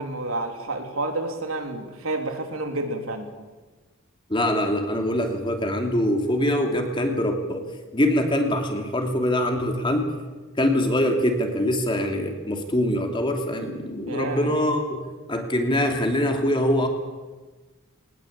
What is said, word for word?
على الح- الحوار ده، بس انا خايف بخاف منهم جدا فعلا. لا لا لا، انا بقول لك اخويا كان عنده فوبيا وجاب كلب رب. جبنا كلب عشان الحوار الفوبيا ده عنده يتحل. كلب صغير جدا كان لسه يعني مفطوم يعتبر، فاهم؟ ياه. ربنا اكلناه، خلينا اخويا هو